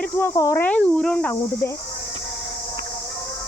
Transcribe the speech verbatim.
പോവാൻ കുറേ ദൂരം ഉണ്ട് അങ്ങോട്ട്.